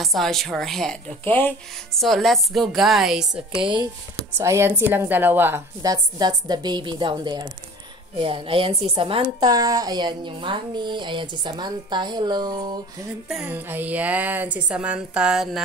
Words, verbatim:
massage her head, okay? So let's go, guys, okay? So ayan silang dalawa. That's that's the baby down there. Ayan, ayan si Samantha, ayan yung mommy, ayan si Samantha. Hello. Mm, ayan si Samantha na